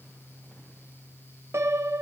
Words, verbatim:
(no speech)